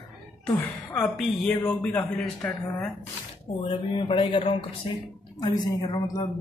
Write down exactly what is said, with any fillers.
तो अभी ये व्लॉग भी काफ़ी लेट स्टार्ट हो रहा है और अभी मैं पढ़ाई कर रहा हूँ कब से, अभी से नहीं कर रहा हूँ, मतलब